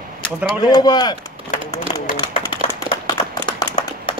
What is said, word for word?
Поздравляю! Люба!